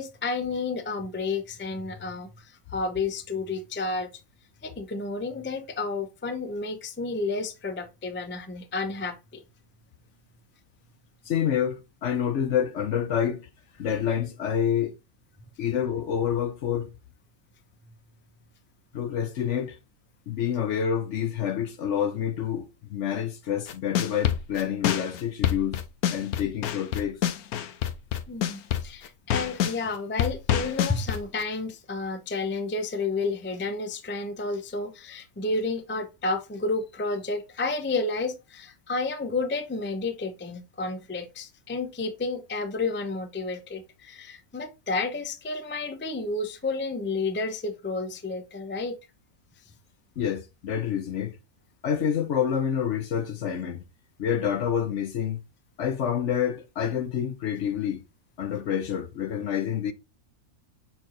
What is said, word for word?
I need uh, breaks and uh, hobbies to recharge. Ignoring that often makes me less productive and un- unhappy. Same here. I noticed that under tight deadlines, I either overwork for procrastinate. Being aware of these habits allows me to manage stress better by planning realistic schedules and taking short breaks. And yeah, well, you know, sometimes uh, challenges reveal hidden strength also. During a tough group project, I realized I am good at meditating conflicts and keeping everyone motivated. But that skill might be useful in leadership roles later, right? Yes, that resonate. I faced a problem in a research assignment where data was missing. I found that I can think creatively under pressure, recognizing the